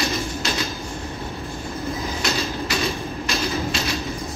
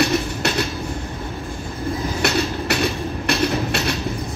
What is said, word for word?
(no speech)